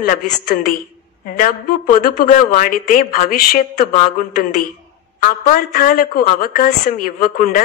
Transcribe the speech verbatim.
లభిస్తుంది. డబ్బు పొదుపుగా వాడితే భవిష్యత్తు బాగుంటుంది. అపార్థాలకు అవకాశం ఇవ్వకుండా